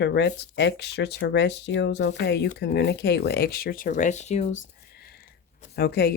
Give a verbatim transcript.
extraterrestrials, okay? You communicate with extraterrestrials, okay?